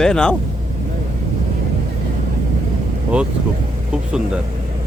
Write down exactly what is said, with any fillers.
आहे नाव? होच खूप खूप सुंदर.